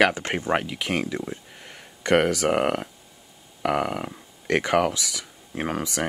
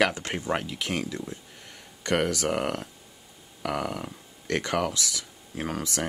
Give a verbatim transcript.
got to pay right, you can't do it. Because uh, uh, it costs. You know what I'm saying?